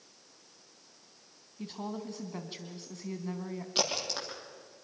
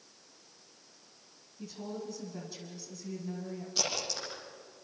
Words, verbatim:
He told of his adventures as he had never yet told.